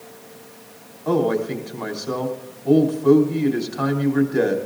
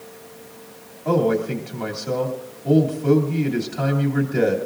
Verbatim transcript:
Oh, I think to myself, old fogey, it is time you were dead.